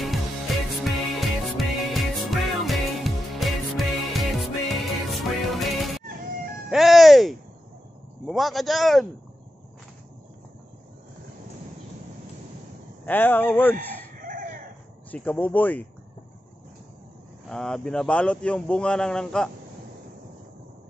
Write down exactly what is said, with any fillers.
It's me, it's me, it's real me. It's me, it's me, it's real me. Hey! Bumaka ka dyan! Eh, mga words, si Kabuboy, uh, binabalot yung bunga ng nangka.